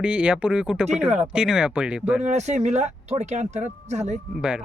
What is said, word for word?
यापूर्वी कुठं तीन कुठं वेळा तीन वेळा पडली दोन वेळा सेमीला थोडक्या अंतरात झालंय. बरं.